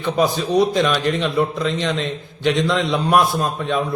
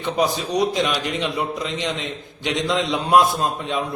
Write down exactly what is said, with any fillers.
ਇੱਕ ਪਾਸੇ ਉਹ ਧਿਰਾਂ ਜਿਹੜੀਆਂ ਲੁੱਟ ਰਹੀਆਂ ਨੇ ਜਾਂ ਜਿਨ੍ਹਾਂ ਨੇ ਲੰਮਾ ਸਮਾਂ ਪੰਜਾਬ ਨੂੰ